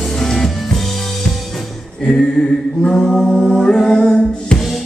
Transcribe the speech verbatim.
Ignorance